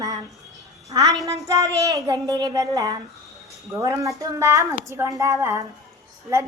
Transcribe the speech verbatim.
ಆನೆ ಮಂಚಾವೆ ಗಂಡಿರಿ ಬೆಲ್ಲ ಗೋರಮ್ಮ ತುಂಬ ಮುಚ್ಚಿಕೊಂಡವ